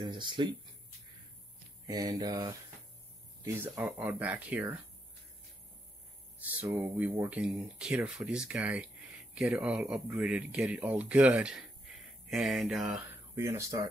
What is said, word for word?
is asleep, and uh, these are, are back here. So we work in cater for this guy, get it all upgraded, get it all good, and uh, we're gonna start